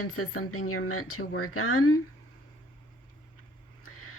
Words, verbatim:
This is something you're meant to work on.